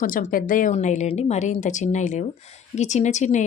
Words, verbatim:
కొంచెం పెద్దవి ఉన్నాయిలేండి, మరీ ఇంత చిన్నవి లేవు. ఈ చిన్న చిన్న